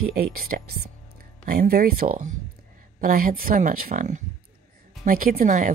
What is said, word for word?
fifty-eight steps. I am very sore, but I had so much fun. My kids and I